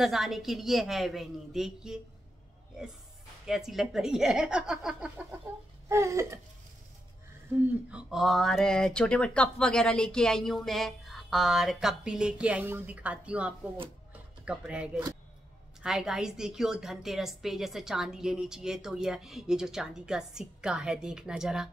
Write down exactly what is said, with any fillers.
सजाने के लिए है बहनी, देखिए यस कैसी लग रही है। और छोटे बड़े कप वगैरह लेके आई हूँ मैं, और कप भी लेके आई हूँ, दिखाती हूँ आपको, वो कप रह गए। हाय गाइस, देखियो धनतेरस पे जैसे चांदी लेनी चाहिए, तो ये ये जो चांदी का सिक्का है देखना जरा,